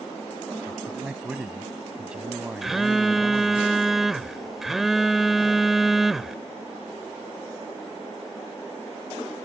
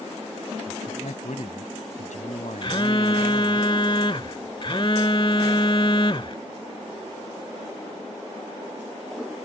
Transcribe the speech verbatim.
Fortnite really?